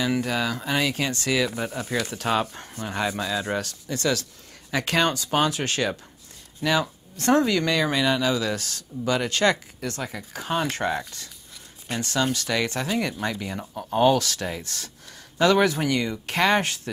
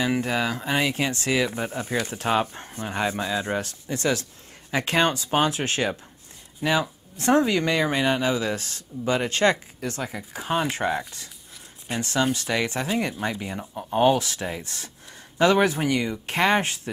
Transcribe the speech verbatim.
And uh, I know you can't see it, but up here at the top, I'm going to hide my address. It says account sponsorship. Now, some of you may or may not know this, but a check is like a contract in some states. I think it might be in all states. In other words, when you cash the